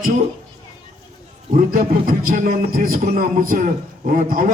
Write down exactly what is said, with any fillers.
వృద్ధాప్య పింఛన్ తీసుకున్న ముస